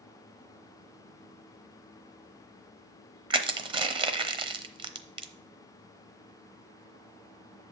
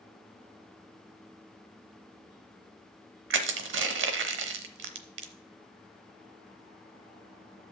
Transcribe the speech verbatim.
(no speech)